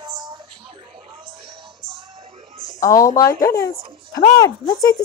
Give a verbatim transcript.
Oh my goodness. Come on, let's take this.